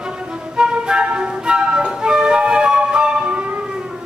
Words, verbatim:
(no speech)